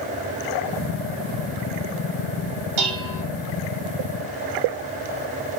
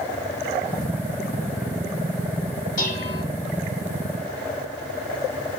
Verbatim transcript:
(no speech)